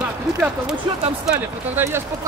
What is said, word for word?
Так, ребята, вы что там стали? Я